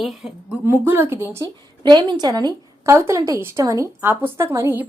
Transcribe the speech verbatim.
ముగ్గులోకి దించి ప్రేమించానని, కవితలంటే ఇష్టమని, ఆ పుస్తకమని